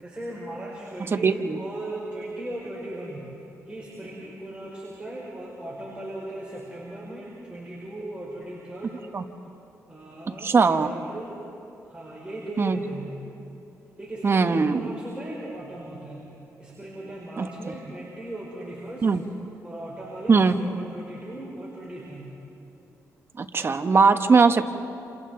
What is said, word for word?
जैसे मार्च अच्छा ट्वेंटी देख लिया। और ट्वेंटी और ट्वेंटी वन में ये स्प्रिंग इक्विनॉक्स होता है, और ऑटम वाला होता है सितंबर में ट्वेंटी टू और ट्वेंटी थर्ड अच्छा। अच्छा। सितंबर। हाँ, यही दो ही हम्म। होते हैं। एक स्प्रिंग हम्म। इक्विनॉक्स होता है, एक ऑटम होता है। स्प्रिंग होता है मार्च अच्छा। में ट्वेंटी और ट्वेंटी फर्स्ट, हम्म। और ऑटम वाला हम्म। सितंबर ट्वेंटी टू और ट्वेंटी थर्ड। अच्छा, मार्च में और